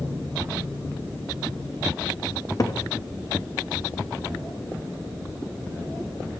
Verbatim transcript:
(no speech)